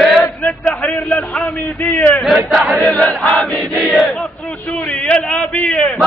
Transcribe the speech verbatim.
للتحرير للحامدية للتحرير للحامدية مصر وسوريا الآبية